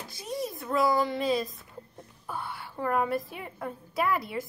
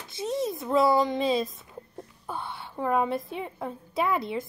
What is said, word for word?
Jeez, Romus. Oh, Romus, you're... Oh, Daddy, you're